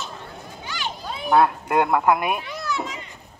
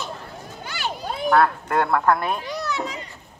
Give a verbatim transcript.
มาเดินมาทางนี้